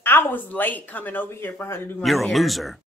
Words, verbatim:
I was late coming over here for her to do my hair. You're a loser.